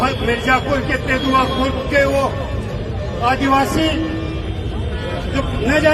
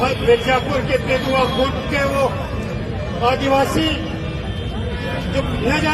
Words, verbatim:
मिर्जापुर के तेंदुआ खुद के वो आदिवासी जो न